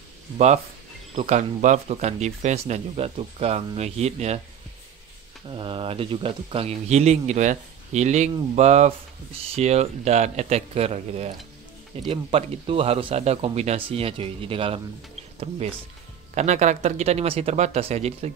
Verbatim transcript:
buff, tukang buff, tukang defense, dan juga tukang hit ya. Uh, ada juga tukang yang healing gitu ya, healing, buff, shield, dan attacker gitu ya. Jadi empat gitu harus ada kombinasinya cuy di dalam turn based. Karena karakter kita ini masih terbatas ya, jadi